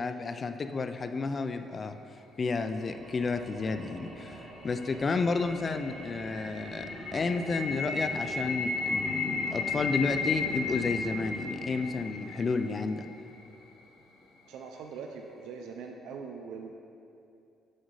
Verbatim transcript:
عشان تكبر حجمها ويبقى فيها زي كيلوات زيادة يعني. بس كمان برضه مثلا ايه مثلا رأيك عشان الأطفال دلوقتي يبقوا زي زمان، يعني ايه مثلا الحلول اللي عندك؟ عشان الأطفال دلوقتي يبقوا زي زمان، أول